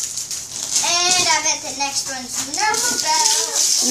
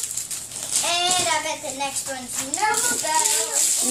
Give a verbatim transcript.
And I bet the next one's Nova Bell.